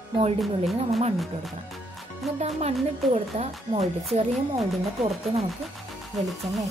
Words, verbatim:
മോൾഡിനുള്ളിൽ നമ്മൾ മണ്ണിട്ട് കൊടുക്കണം. എന്നിട്ട് ആ മണ്ണിട്ട് കൊടുത്ത മോൾഡ്, ചെറിയ മോൾഡിൻ്റെ പുറത്ത് നമുക്ക് വെളിച്ചെണ്ണ